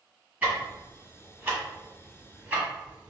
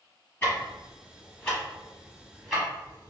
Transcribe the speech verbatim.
(no speech)